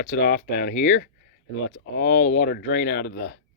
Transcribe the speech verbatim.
Cuts it off down here and lets all the water drain out of the